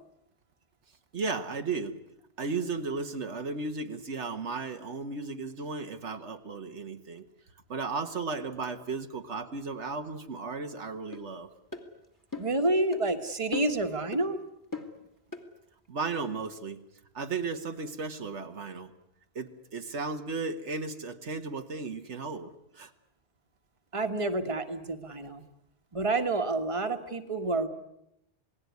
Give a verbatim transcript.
Yeah, I do. I use them to listen to other music and see how my own music is doing if I've uploaded anything. But I also like to buy physical copies of albums from artists I really love. Really? Like C Ds or vinyl? Vinyl mostly. I think there's something special about vinyl. It it sounds good and it's a tangible thing you can hold. I've never gotten into vinyl, but I know a lot of people who are